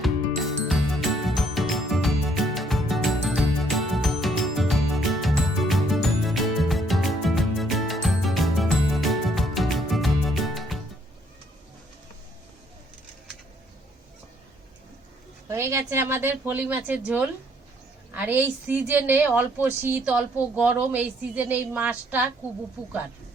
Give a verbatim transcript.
হয়ে গেছে আমাদের ফলি মাছের ঝোল। আর এই সিজনে অল্প শীত অল্প গরম, এই সিজনে এই মাছটা খুব উপকার।